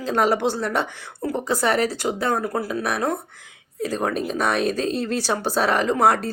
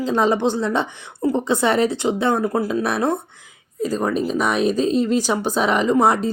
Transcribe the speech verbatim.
ఇంకా నల్లపూసల దండ ఇంకొకసారి అయితే చూద్దాం అనుకుంటున్నాను. ఇదిగోండి ఇంకా నా ఇది ఇవి చంపసరాలు మా